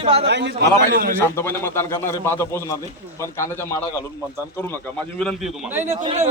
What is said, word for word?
मला माहिती तुम्ही शांतपणे मतदान करणार आहे, बाधा पोहोचणार नाही, पण कांद्याच्या माडा घालून मतदान करू नका, माझी विनंती आहे तुम्हाला.